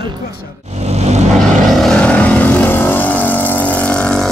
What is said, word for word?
(no speech)